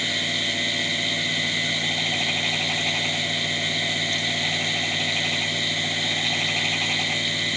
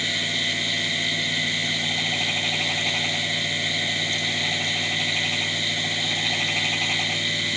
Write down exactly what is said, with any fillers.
(no speech)